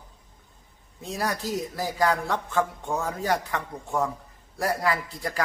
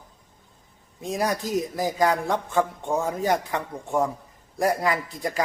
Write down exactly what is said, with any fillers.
มีหน้าที่ในการรับคำขออนุญาตทางปกครองและงานกิจการ